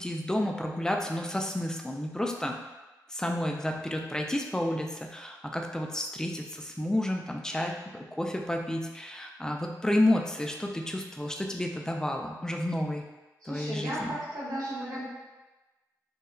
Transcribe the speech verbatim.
из дома, прогуляться, но со смыслом. Не просто самой взад-вперед пройтись по улице, а как-то вот встретиться с мужем, там чай, кофе попить. А вот про эмоции, что ты чувствовала, что тебе это давало уже в новой твоей Слушай, я жизни? как-то даже, наверно